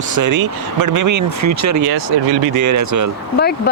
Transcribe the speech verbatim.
necessary, but maybe in future, yes, it will be there as well. But